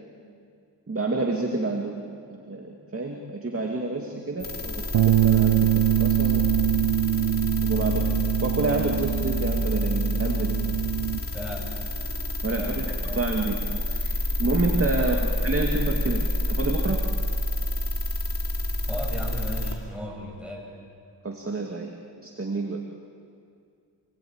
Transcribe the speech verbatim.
بعملها بالزيت اللي عندهم، فاهم؟ اجيب عجينه بس كده واحطها عندي في البصل وبعدها واكلها عندي في وسط الزيت عندي بدل الهبد ولا قبل المطاعم دي. المهم انت خلينا نشوفك كده، انت فاضي بكره؟ فاضي يا عم، ماشي نقعد نتقابل. خلصانه يا زعيم، استنيك بقى.